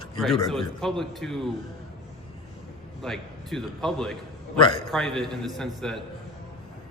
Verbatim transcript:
You right, so it's public to, like, to the public, but right. Private in the sense that